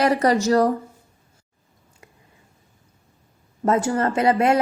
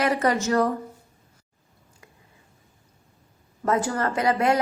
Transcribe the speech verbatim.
Share કરજો. બાજુમાં આપેલા બે